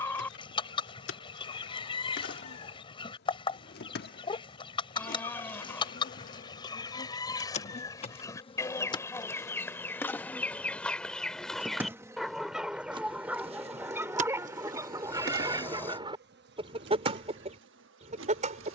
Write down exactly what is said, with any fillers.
(no speech)